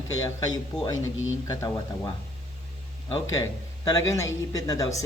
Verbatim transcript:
Kaya kayo po ay nagiging katawa-tawa. Okay, talagang naiipit na daw